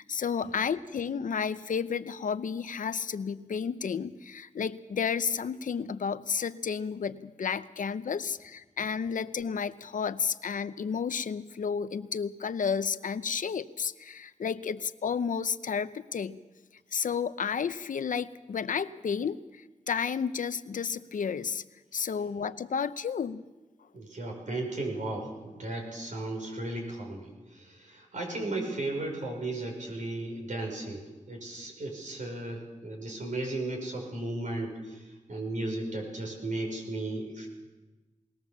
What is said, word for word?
So I think my favorite hobby has to be painting. Like there's something about sitting with black canvas and letting my thoughts and emotion flow into colors and shapes. Like it's almost therapeutic. So I feel like when I paint, time just disappears. So what about you? Yeah, painting. Wow, that sounds really calming. I think my favorite hobby is actually dancing. It's it's uh, this amazing mix of movement and music that just makes me